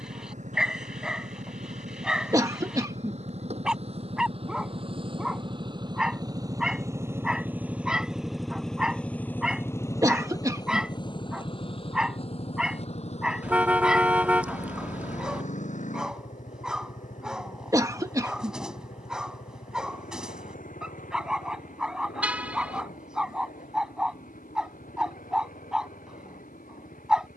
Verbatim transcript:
(no speech)